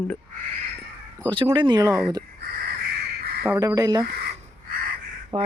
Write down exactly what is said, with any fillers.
ഉണ്ട്, കുറച്ചും കൂടി നീളമാവും ഇത്. അപ്പോൾ അവിടെ ഇവിടെ എല്ലാം